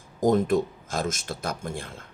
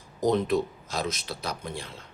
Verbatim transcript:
untuk harus tetap menyala.